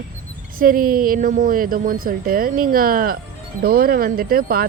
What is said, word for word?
சரி என்னமோ ஏதோமோன்னு சொல்லிட்டு நீங்கள் டோரை வந்துட்டு பார்த்து